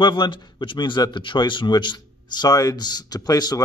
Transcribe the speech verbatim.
equivalent, which means that the choice in which sides to place